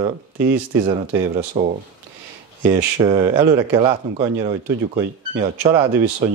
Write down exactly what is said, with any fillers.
tíz-tizenöt évre szól. És előre kell látnunk annyira, hogy tudjuk, hogy mi a családi viszony,